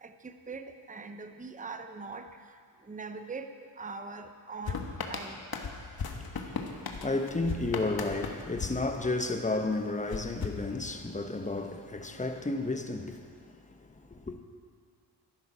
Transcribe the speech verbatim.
equipped and we are not navigate our own time. I think you are right. It's not just about memorizing events, but about extracting wisdom.